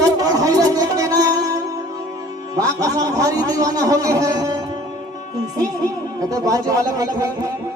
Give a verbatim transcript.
बाका सब भारी दीवाना हो गए हैं। कहते बाजू वाला